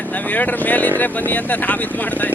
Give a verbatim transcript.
ನಾವು ಎರಡರ ಮೇಲಿದ್ರೆ ಬನ್ನಿ ಅಂತ ನಾವು ಇದು ಮಾಡ್ತಾ ಇದ್ದೀವಿ.